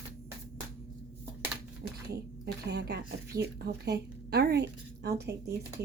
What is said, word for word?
Okay, okay, I got a few. Okay, all right, I'll take these two.